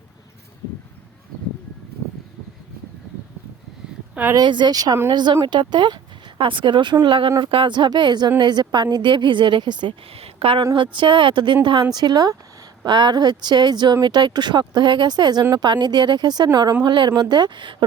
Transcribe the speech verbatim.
আর এই যে সামনের জমিটাতে আজকে রসুন লাগানোর কাজ হবে, এই জন্য এই যে পানি দিয়ে ভিজে রেখেছে। কারণ হচ্ছে এতদিন ধান ছিল আর হচ্ছে এই জমিটা একটু শক্ত হয়ে গেছে, এই জন্য পানি দিয়ে রেখেছে। নরম হলে এর মধ্যে